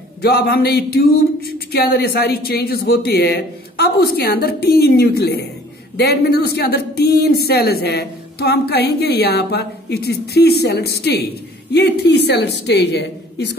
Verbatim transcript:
जो अब हमने ये ट्यूब के अंदर ये सारी चेंजेस होती है, अब उसके अंदर तीन न्यूक्लिय है, दैट मीन्स उसके अंदर तीन सेल्स है, तो हम कहेंगे यहाँ पर it is three celled stage. ये थ्री सेल्ड स्टेज है, इसका